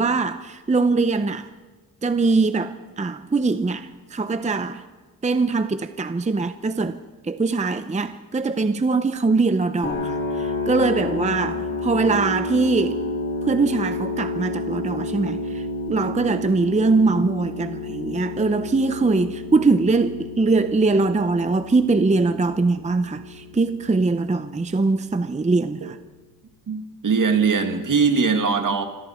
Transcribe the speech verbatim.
ว่าโรงเรียนน่ะจะมีแบบผู้หญิงอ่ะเขาก็จะเต้นทำกิจกรรมใช่ไหมแต่ส่วนเด็กผู้ชายอย่างเงี้ยก็จะเป็นช่วงที่เขาเรียนรดค่ะก็เลยแบบว่าพอเวลาที่เพื่อนผู้ชายเขากลับมาจากรดใช่ไหมเราก็จะจะมีเรื่องเมาโมยกันอะไรอย่างเงี้ยเออแล้วพี่เคยพูดถึงเรียนเรียนเรียนรดแล้วว่าพี่เป็นเรียนรดเป็นไงบ้างคะพี่เคยเรียนรดในช่วงสมัยเรียนค่ะเรียนเรียนพี่เรียนรด